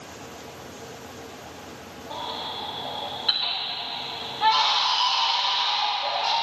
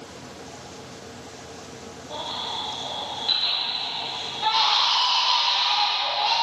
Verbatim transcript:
(no speech)